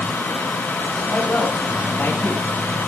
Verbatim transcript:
I will. Thank you.